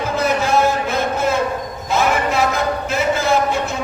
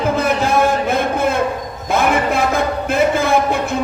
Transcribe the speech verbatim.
भारत का